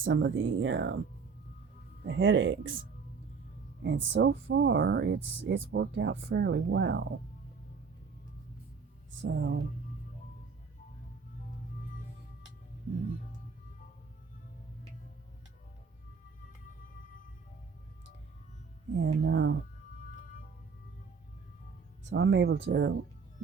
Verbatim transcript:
some of the, um, the headaches. And so far, it's it's worked out fairly well. So, hmm. and uh, so I'm able to